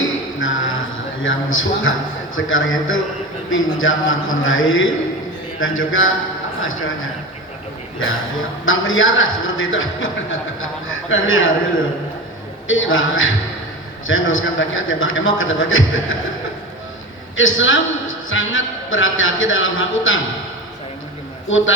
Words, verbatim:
Nah, yang soal sekarang itu pinjaman online dan juga apa istilahnya? Ya, ya bank liara seperti itu. Bank liara itu. Iya bang, saya teruskan tadi aja bang, emang kata bagi. Islam sangat berhati-hati dalam hal utang. Utang